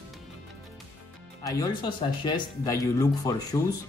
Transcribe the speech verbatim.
I also suggest that you look for shoes